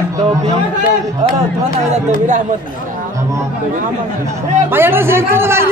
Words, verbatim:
Dobby, ahora tú vas a ver a Dobby Ramos. Vaya, no se